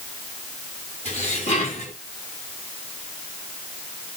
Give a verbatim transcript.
(no speech)